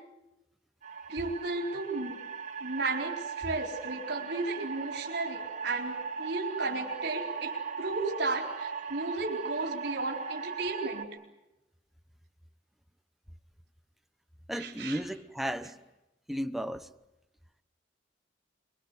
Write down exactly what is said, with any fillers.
Pupil to manage stress, recovery the emotionally, and feel connected. It proves that music goes beyond entertainment. Well, music has healing powers.